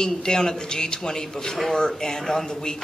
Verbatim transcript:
down at the G twenty before and on the week